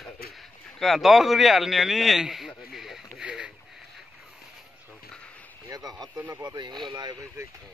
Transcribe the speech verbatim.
कहाँ दह गरिहाल्ने हो नि यहाँ त हत्त नपर्दा हिउँदो लागेपछि